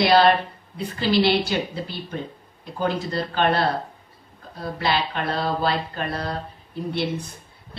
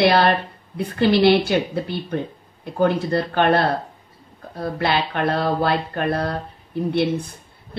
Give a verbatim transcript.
they are discriminated, the people, according to their color, uh, black color, white color, Indians.